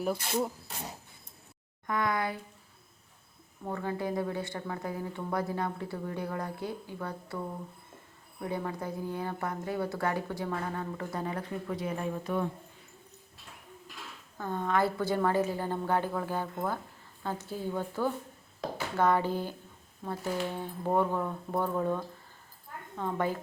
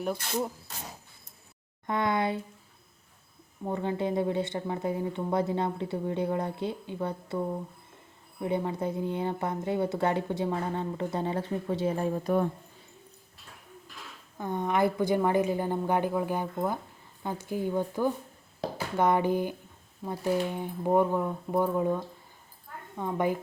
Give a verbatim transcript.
ಎಲ್ಲಕ್ಕೂ ಹಾಯ್. ಮೂರು ಗಂಟೆಯಿಂದ ವೀಡಿಯೋ ಸ್ಟಾರ್ಟ್ ಮಾಡ್ತಾಯಿದ್ದೀನಿ. ತುಂಬ ದಿನ ಆಗ್ಬಿಟ್ಟಿತ್ತು ವೀಡಿಯೋಗಳು ಹಾಕಿ. ಇವತ್ತು ವೀಡಿಯೋ ಮಾಡ್ತಾಯಿದ್ದೀನಿ. ಏನಪ್ಪ ಅಂದರೆ ಇವತ್ತು ಗಾಡಿ ಪೂಜೆ ಮಾಡೋಣ ಅಂದ್ಬಿಟ್ಟು, ಧನಲಕ್ಷ್ಮಿ ಪೂಜೆ ಎಲ್ಲ ಇವತ್ತು ಆಯುಧ ಪೂಜೆ ಮಾಡಿರಲಿಲ್ಲ ನಮ್ಮ ಗಾಡಿಗಳಿಗೆ ಯಾಕುವ. ಅದಕ್ಕೆ ಇವತ್ತು ಗಾಡಿ ಮತ್ತು ಬೋರ್ಗಳು ಬೋರ್ಗಳು ಬೈಕ್